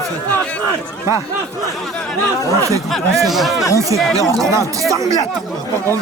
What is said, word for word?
Ha. on sekiz, on sekiz, on sekiz. Ya o kadar tutsan bile.